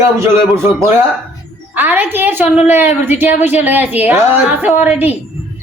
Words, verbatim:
টাকা পয়সা লয়ে বসছ পরে আরে কে স্বর্ণ লয়ে বসছি টাকা পয়সা লয়ে আছি আছে অলরেডি